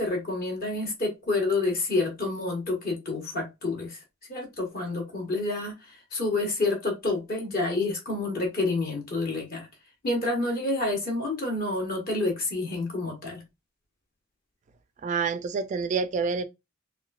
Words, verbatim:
te recomiendan este acuerdo de cierto monto que tú factures, ¿cierto? Cuando cumples ya, subes cierto tope, ya ahí es como un requerimiento legal. Mientras no llegues a ese monto, no, no te lo exigen como tal. Ah, entonces tendría que ver